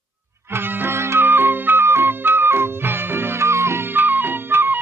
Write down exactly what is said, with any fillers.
(no speech)